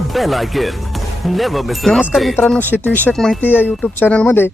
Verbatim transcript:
Bell icon never miss. नमस्कार मित्रांनो, शेतीविषयक माहिती या यूट्यूब चॅनलमध्ये